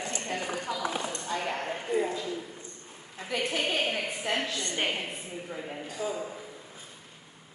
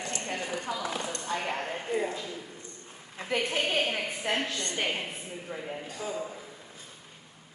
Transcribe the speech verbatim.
peek out of the tunnel and says, I got it. Yeah. If they take it in extension, they can smooth right in. Totally.